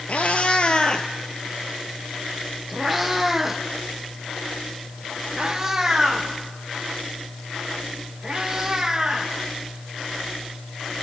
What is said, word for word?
(no speech)